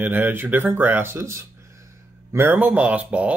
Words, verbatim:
It has your different grasses, Marimo moss ball,